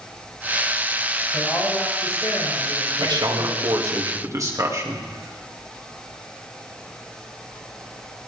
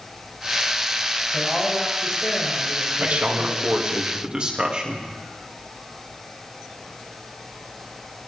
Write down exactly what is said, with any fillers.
I counterforce into the discussion.